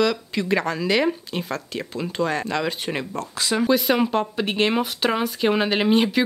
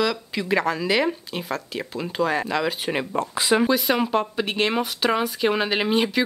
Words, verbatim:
più grande, infatti appunto è la versione box. Questo è un pop di Game of Thrones che è una delle mie più